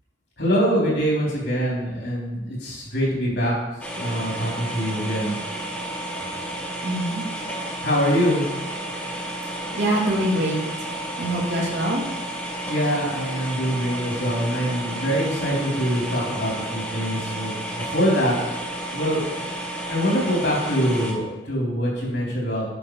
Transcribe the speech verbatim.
Hello, good day once again, and it's great to be back uh, talking to you again. Mhm. How are you? Yeah, doing great. I hope you as well. Yeah, I'm doing great as well, and I'm very excited to talk about some things. So before that, well, I want to go back to to what you mentioned about